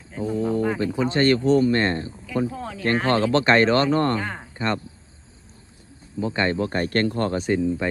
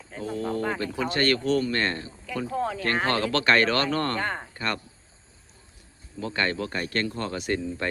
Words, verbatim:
โอ้เป็นคนชัยภูมิแม่คนแกงข้อกับบ่ไก่ดอกเนาะครับบ่ไก่บ่ไก่แกงข้อกับเส้นไป